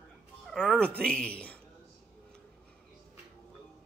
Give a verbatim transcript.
Earthy.